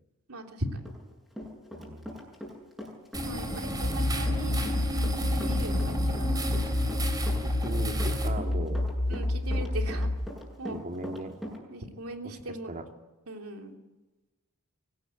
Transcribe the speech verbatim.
まあ確かに。うん、聞いてみるっていうか、もうごめんね。ねごめんねしても。うんうん。